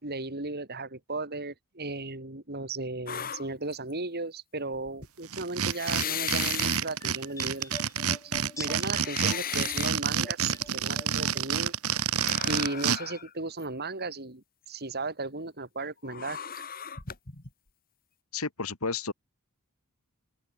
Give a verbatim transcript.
leí los libros de Harry Potter, eh, los de Señor de los Anillos, pero últimamente ya no me llaman mucho la atención los libros. Me llama la atención lo que son los mangas, que es más entretenido. Y no sé si a ti te gustan los mangas y si sabes de alguno que me pueda recomendar. Sí, por supuesto.